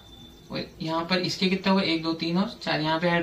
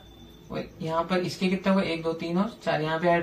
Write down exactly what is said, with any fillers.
यहाँ पर इसके कितना हुआ, एक दो तीन और चार, यहाँ पे